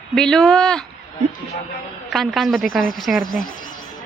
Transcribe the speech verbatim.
बिलू कान कान बघते कसे करते